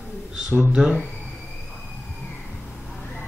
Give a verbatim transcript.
शुद्ध